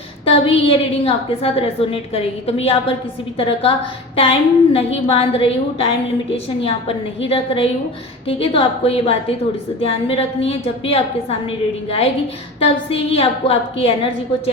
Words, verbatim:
तभी ये रीडिंग आपके साथ रेजोनेट करेगी। तो मैं यहाँ पर किसी भी तरह का टाइम नहीं बांध रही हूँ, टाइम लिमिटेशन यहाँ पर नहीं रख रही हूँ, ठीक है। तो आपको ये बातें थोड़ी सी ध्यान में रखनी है। जब भी आपके सामने रीडिंग आएगी तब से ही आपको आपकी एनर्जी को